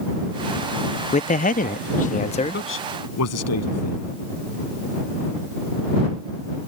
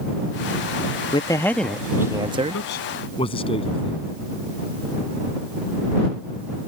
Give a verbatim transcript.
With the head in it, she answered. What was the state of them?